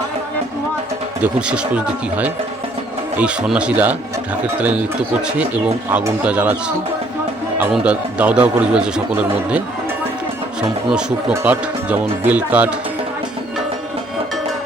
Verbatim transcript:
দেখুন শেষ পর্যন্ত কি হয়। এই সন্ন্যাসীরা ঢাকের তালে নৃত্য করছে এবং আগুনটা জ্বালাচ্ছে। আগুনটা দাও দাও করে জ্বলছে সকলের মধ্যে। সম্পূর্ণ শুকনো কাঠ, যেমন বেল কাঠ,